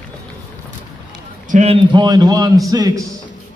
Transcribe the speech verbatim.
ten point one six.